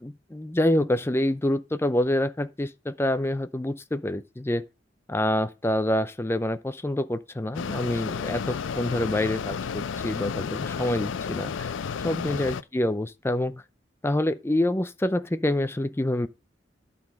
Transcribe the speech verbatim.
উম যাই হোক আসলে এই দূরত্বটা বজায় রাখার চেষ্টাটা আমি হয়তো বুঝতে পেরেছি যে, আ তারা আসলে মানে পছন্দ করছে না। আমি এতক্ষণ ধরে বাইরে কাজ করছি বা তাদেরকে সময় দিচ্ছি না। সব মিলে আরকি এই অবস্থা এবং তাহলে এই অবস্থাটা থেকে আমি আসলে কিভাবে